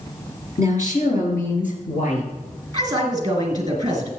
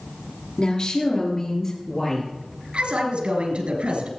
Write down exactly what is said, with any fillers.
Now, Shiro means white. As I was going to the president...